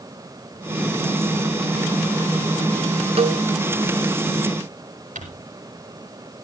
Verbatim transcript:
(no speech)